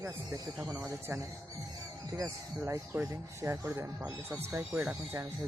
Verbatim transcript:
ঠিক আছে, দেখতে থাকুন আমাদের চ্যানেল। ঠিক আছে, লাইক করে দিন, শেয়ার করে দেন, পারলে সাবস্ক্রাইব করে রাখুন চ্যানেল।